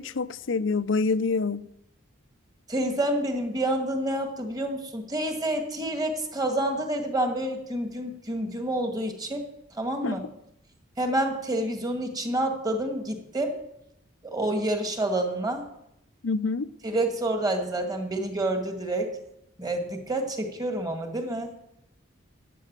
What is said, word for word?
Çok seviyor, bayılıyor. Teyzem benim bir anda ne yaptı biliyor musun? Teyze T-Rex kazandı dedi. Ben böyle güm güm güm güm olduğu için, tamam mı? Hemen televizyonun içine atladım, gittim o yarış alanına. Hı hı. T-Rex oradaydı zaten, beni gördü direkt. E, dikkat çekiyorum ama, değil mi?